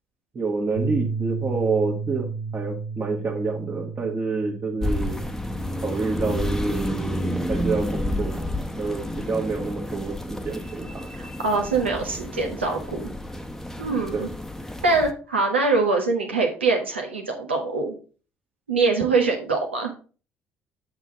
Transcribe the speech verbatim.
有能力之后是还蛮想养的，但是就是考虑到就是还是要工作，呃，比较没有那么多时间陪他。哦，是没有时间照顾。对，嗯，但好，那如果是你可以变成一种动物，你也是会选狗吗？